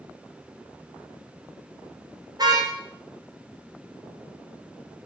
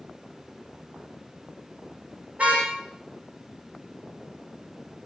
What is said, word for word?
(no speech)